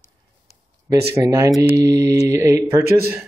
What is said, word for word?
basically ninety-eight perches.